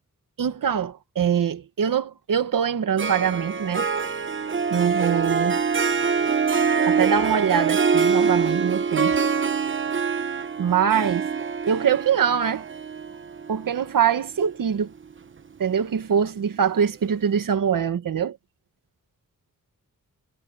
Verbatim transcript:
Então, é, eu não, eu tô lembrando vagamente, né? Eu vou até dar uma olhada aqui novamente no texto. Mas eu creio que não, né? Porque não faz sentido, entendeu? Que fosse de fato o espírito de Samuel, entendeu?